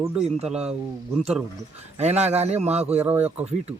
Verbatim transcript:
road ఇంతలా గుంతరు వద్దు అయినా కానీ మాకు ఇరవై ఒక్క ఫీటు